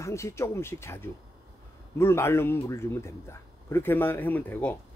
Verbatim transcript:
항시 조금씩 자주 물 마르면 물을 주면 됩니다. 그렇게만 하면 되고